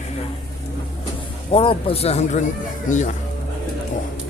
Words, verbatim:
Ora pa sa hundred niya. Oh.